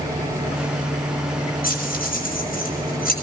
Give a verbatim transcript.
(no speech)